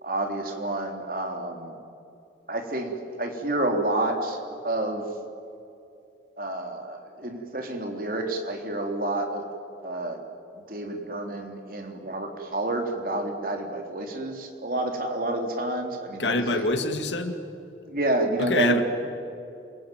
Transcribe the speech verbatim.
obvious one. Um, I think I hear a lot of, uh, especially in the lyrics, I hear a lot of uh, David Berman and Robert Pollard from Guided by Voices. A lot of time, a lot of the times. I mean, Guided by Voices, you said? Yeah. You know, okay. I haven't